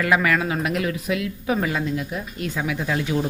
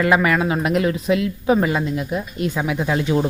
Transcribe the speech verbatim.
വെള്ളം വേണമെന്നുണ്ടെങ്കിൽ ഒരു സ്വല്പം വെള്ളം നിങ്ങൾക്ക് ഈ സമയത്ത് തളിച്ചു കൊടുക്കുക.